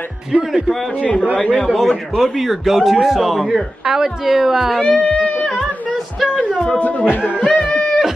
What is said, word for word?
If you were in a cryo chamber right now, what would, what would be your go-to song? I would do, um... Yeah, Mister Lord. Go to the window.